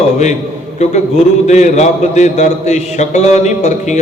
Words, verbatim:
ਹੋਵੇ, ਕਿਉਂਕਿ ਗੁਰੂ ਦੇ ਰੱਬ ਦੇ ਦਰ ਤੇ ਸ਼ਕਲਾਂ ਨਹੀਂ ਪਰਖੀਆਂ